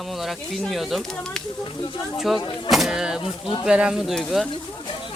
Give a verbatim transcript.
Tam olarak bilmiyordum. Çok e, mutluluk veren bir duygu.